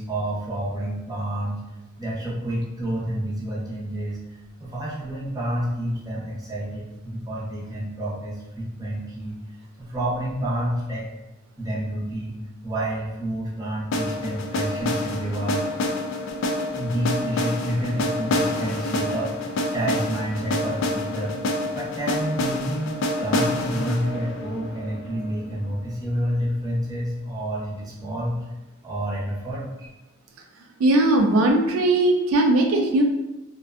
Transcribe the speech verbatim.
of flowering plants that show quick growth and visible changes. So fast growing plants keeps them excited because they can progress frequently. So flowering plants take them beauty, while fruit plant gives them freshness and flavor. These create little differences can shake up child minds and for the future. But can raising plants in one way at home can actually make a noticeable differences, all it is small or an effort. Yeah, one tree can make a huge